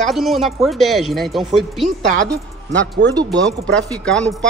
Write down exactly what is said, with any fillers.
No, na cor bege, né? Então foi pintado na cor do banco para ficar no